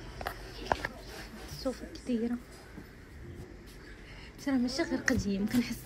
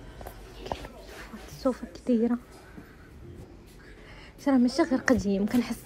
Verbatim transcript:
صوفة كثيرة، ترى ماشي غير قديم، كنحس